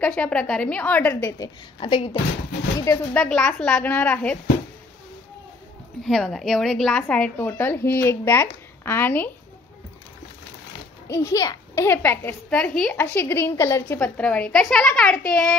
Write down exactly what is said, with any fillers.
कशा प्रकारे मी ऑर्डर देते। आता इथे इथे सुद्धा ग्लास लागणार आहेत, हे बघा एवढे ग्लास आहेत टोटल ही एक बॅग आणि ही हे पॅकेट्स। तर ही अशी ग्रीन कलरची पत्रवाळी कशाला काढते